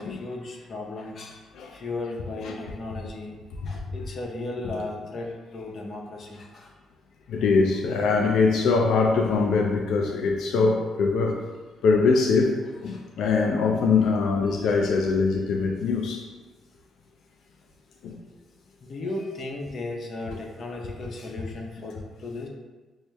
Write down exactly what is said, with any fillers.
a huge problem fueled by technology. It's a real uh, threat to democracy. It is, and it's so hard to combat because it's so perver- pervasive and often uh, disguised as a legitimate news. Do you think there's a technological solution for to this?